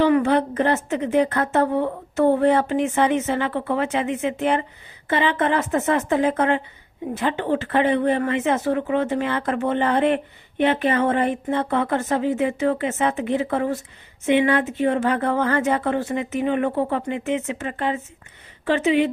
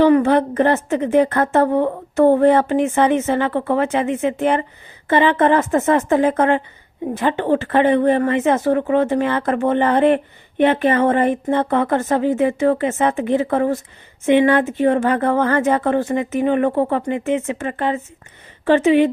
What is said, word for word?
तुम भयग्रस्त देखा तब तो वे अपनी सारी सेना को कवच आदि से तैयार करा कर अस्त्र शस्त्र लेकर झट उठ खड़े हुए। महिषासुर क्रोध में आकर बोला, अरे यह क्या हो रहा है? इतना कहकर सभी देवताओं के साथ घिर कर उस सेनाद की ओर भागा। वहां जाकर उसने तीनों लोगों को अपने तेज से प्रकार से करते हुए